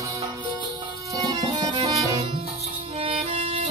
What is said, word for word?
(no speech)